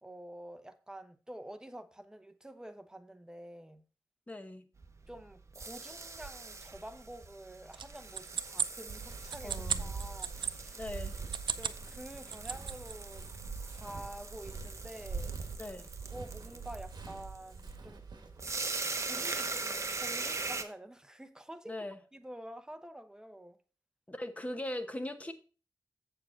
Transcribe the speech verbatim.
어, 약간 또 어디서 봤는, 유튜브에서 봤는데, 네. 좀 고중량 저반복을 하면 뭐 좋다, 근sob창에 어, 좋다, 네. 좀 그 방향으로 가고 있는데, 네. 뭐 뭔가 약간 좀 근육이 좀 공급이라고 해야 되나? 그게 커진 것 네. 같기도 하더라고요. 네, 그게 근육 키